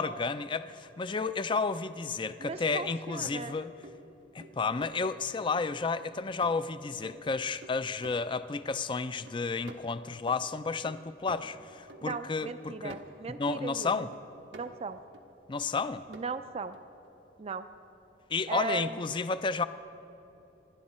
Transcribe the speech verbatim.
orgânico. Mas eu, eu já ouvi dizer que mas até, inclusive... Epá, mas eu, sei lá, eu, já, eu também já ouvi dizer que as, as uh, aplicações de encontros lá são bastante populares. Porque, não, mentira, porque mentira, não, não são? Não são. Não são? Não são, não. E olha, um... inclusive até já